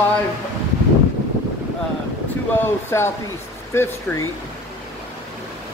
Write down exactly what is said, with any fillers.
Uh, two oh Southeast fifth Street.